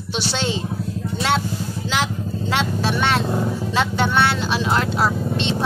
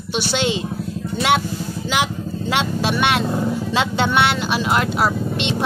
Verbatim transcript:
to say, not not not the man, not the man on earth or people